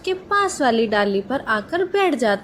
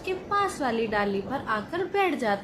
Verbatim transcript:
के पास वाली डाली पर आकर बैठ जाता